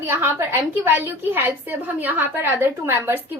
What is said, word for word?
यहाँ पर m की वैल्यू की हेल्प से अब हम यहाँ पर अदर टू मेंबर्स की